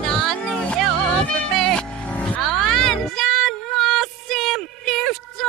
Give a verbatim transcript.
None help me.